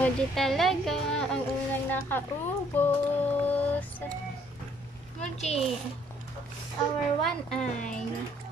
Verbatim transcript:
Moji talaga ang unang nakaubos. Moji, our one eye.